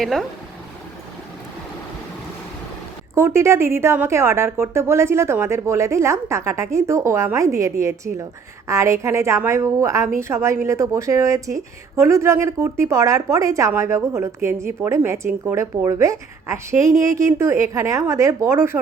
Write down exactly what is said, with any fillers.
এলো কুর্তিটা দিদি তো আমাকে অর্ডার করতে বলেছিল, তোমাদের বলে দিলাম, টাকাটা কিন্তু ও আমায় দিয়ে দিয়েছিল। আর এখানে জামাইবাবু আমি সবাই মিলে তো বসে রয়েছি। হলুদ রঙের কুর্তি পরার পরে জামাইবাবু হলুদ গেঞ্জি পরে ম্যাচিং করে পরবে, আর সেই নিয়েই কিন্তু এখানে আমাদের বড়